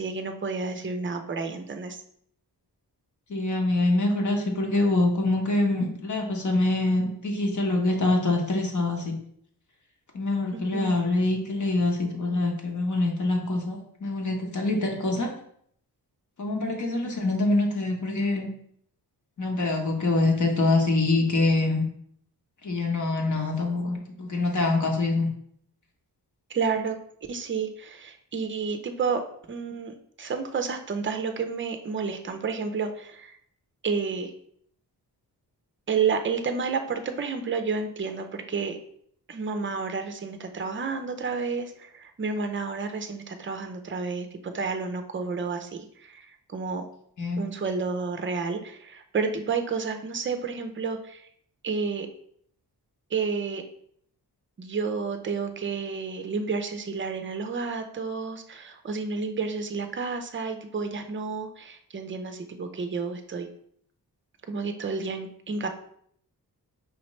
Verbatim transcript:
de que no podía decir nada por ahí, ¿entendés? Sí, amiga, y mejor así porque vos como que mm, la vez pasada me dijiste lo que estaba toda estresada así. Y mejor que le Ujú. hable y que le diga así, tipo, sabes que me molestan las cosas, me molesta tal y tal cosa, como para que solucionen también ustedes, porque no pega con que vos estés todo así y que ellos no hagan nada tampoco, tipo, que no te hagan caso y eso. Claro, y sí. Y tipo, mm, son cosas tontas lo que me molestan. Por ejemplo, eh, el, la- el tema del aporte, por ejemplo, yo entiendo porque mamá ahora recién está trabajando otra vez, mi hermana ahora recién está trabajando otra vez, tipo, todavía lo no cobró así como Eh, un sueldo real. Pero tipo hay cosas, no sé, por ejemplo, eh, eh, yo tengo que limpiarse así la arena de los gatos, o si no limpiarse así la casa, y tipo ellas no. Yo entiendo así tipo que yo estoy como que todo el día en, en casa